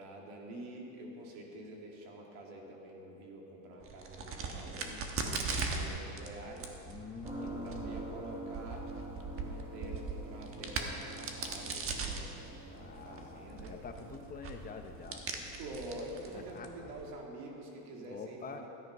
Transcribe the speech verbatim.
Dali eu com certeza ia deixar uma casa aí também no Rio, eu comprar uma casa de reais e também ia colocar dentro de uma fazenda. Já tá com tudo planejado já. Lógico, eu vou convidar os amigos que quisessem. Opa.